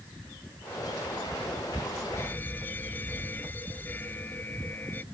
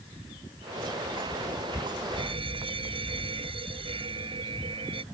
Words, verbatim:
(no speech)